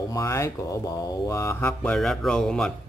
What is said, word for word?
bộ máy của bộ hát pê Retro của mình.